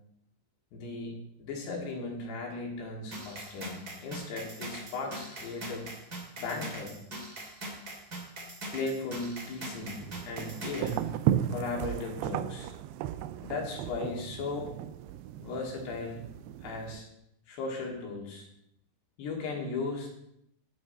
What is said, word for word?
The disagreement rarely turns hostile. Instead, it sparks creative banter, playful teasing, and even collaborative jokes. That's why so versatile as social tools. You can use